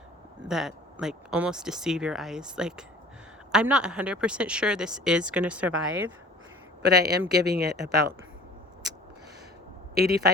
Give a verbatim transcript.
that like almost deceive your eyes. Like, I'm not one hundred percent sure this is going to survive, but I am giving it about eighty-five